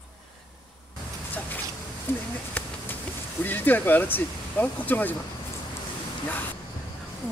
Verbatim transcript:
자, 네, 네. 우리 일 등 할 거야, 알았지? 어? 걱정하지 마. 야.